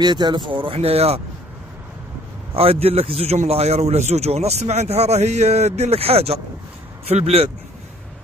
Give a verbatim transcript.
مئة ألف أورو. حنايا هاي دير لك زوج ملاير ولا زوج ونص، معناتها راهي دير لك حاجة في البلاد.